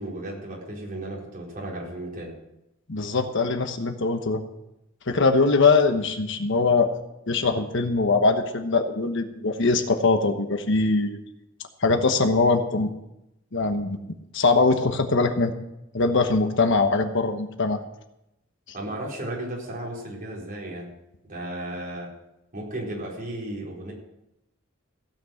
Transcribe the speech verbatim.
وبجد بكتشف ان انا كنت بتفرج على فيلم تاني. بالظبط، قال لي نفس اللي انت قلته ده. فكرة بيقول لي بقى مش مش ان هو يشرح الفيلم وابعاد الفيلم، لا بيقول لي بيبقى فيه اسقاطات وبيبقى فيه حاجات اصلا اللي هو انت م- يعني صعب قوي تكون خدت بالك منها، حاجات بقى في المجتمع وحاجات بره المجتمع. انا ما اعرفش الراجل ده بصراحة وصل لكده ازاي يعني. ده ممكن تبقى فيه اغنية